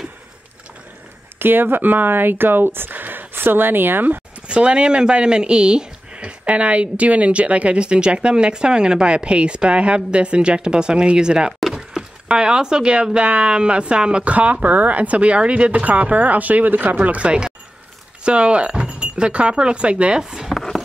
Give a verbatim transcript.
give my goats selenium, selenium and vitamin E, and I do an inject, like I just inject them. Next time I'm going to buy a paste, but I have this injectable, so I'm going to use it up. I also give them some copper, and so we already did the copper. I'll show you what the copper looks like. So the copper looks like this.